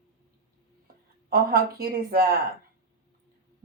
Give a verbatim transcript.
Oh, how cute is that?